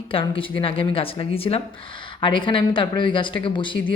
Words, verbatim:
কারণ কিছুদিন আগে আমি গাছ লাগিয়েছিলাম। আর এখানে আমি তারপরে ওই গাছটাকে বসিয়ে দিয়ে